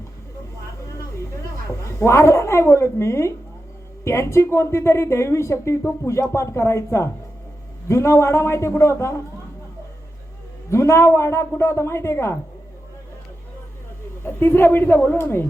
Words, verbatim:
वारला नाही बोलत मी, त्यांची कोणती तरी दैवी शक्ती तो पूजापाठ करायचा. जुना वाडा माहितीये कुठं होता? जुना वाडा कुठं होता माहितीये का? तिसऱ्या पिढीचा बोलू ना मी.